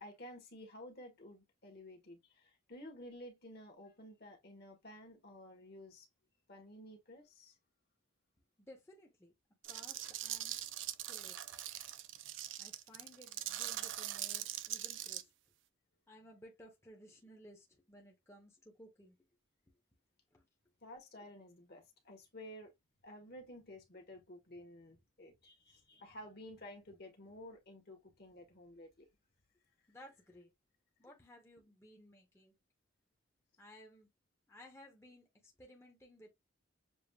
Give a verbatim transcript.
I can see how that would elevate it. Do you grill it in a open pan, in a pan or use panini press? Definitely, a cast and skillet. I find it gives it a more even crisp. I'm a bit of traditionalist when it comes to cooking. Cast iron is the best. I swear everything tastes better cooked in it. I have been trying to get more into cooking at home lately. That's great. What have you been making? I'm I have been experimenting with